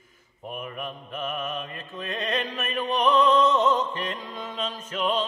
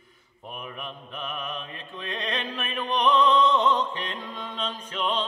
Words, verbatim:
For I'm now ye queen, I'd walk in and show